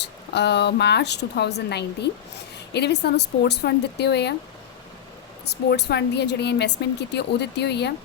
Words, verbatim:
March to thousand nineteen. ਇਹਦੇ ਵਿੱਚ ਸਾਨੂੰ ਸਪੋਰਟਸ ਫੰਡ ਦਿੱਤੇ ਹੋਏ ਆ, ਸਪੋਰਟਸ ਫੰਡ ਦੀਆਂ ਜਿਹੜੀਆਂ ਇਨਵੈਸਟਮੈਂਟ ਕੀਤੀ ਉਹ ਦਿੱਤੀ ਹੋਈ ਆ।